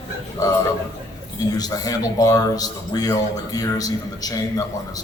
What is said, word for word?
Um, you can use the handlebars, the wheel, the gears, even the chain. That one is